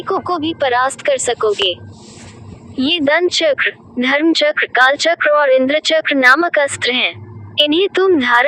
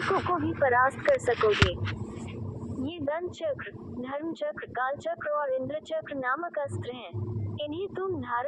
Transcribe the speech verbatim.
को भी परास्त कर सकोगे। ये दंत चक्र, धर्म चक्र, काल चक्र और इंद्र चक्र नामक अस्त्र हैं। इन्हें तुम धारण